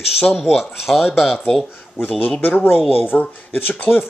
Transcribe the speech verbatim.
somewhat high baffle with a little bit of rollover. It's a cliff